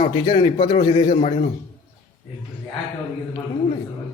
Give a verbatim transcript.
Teacher ಏನು ಇಪ್ಪತ್ತೇಳು ಸಿದ್ಧ ಮಾಡಿದನು.